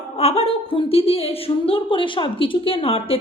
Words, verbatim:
আবারও খুন্তি দিয়ে সুন্দর করে সব কিছুকে নাড়তে